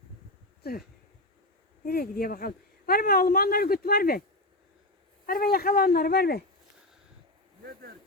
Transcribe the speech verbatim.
Dur. Nereye gidiyor bakalım. Var be oğlum onları güt var be. Var be yakala onları var be. Ne der?